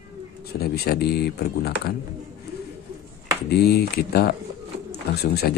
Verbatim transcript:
sudah bisa dipergunakan. Jadi kita langsung saja